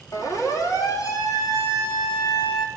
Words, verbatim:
(no speech)